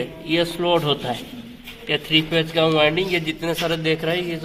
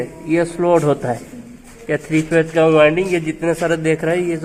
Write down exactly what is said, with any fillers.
ये स्लोड होता है, या थ्री फेज का वाइंडिंग, ये जितने सारे देख रहे हैं ये